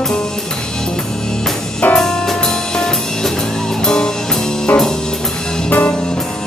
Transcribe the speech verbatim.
(no speech)